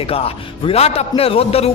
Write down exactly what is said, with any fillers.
विराट अपने रौद्र